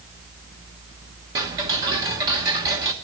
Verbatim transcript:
(no speech)